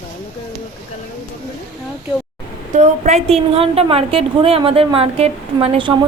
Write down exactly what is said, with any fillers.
তো প্রায় তিন ঘন্টা মার্কেট ঘুরে আমাদের মার্কেট মানে সমস্ত